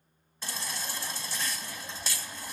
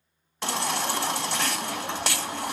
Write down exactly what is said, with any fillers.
(no speech)